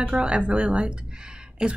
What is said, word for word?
Girl I've really liked is